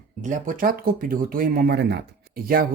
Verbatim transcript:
Для початку підготуємо маринад. Я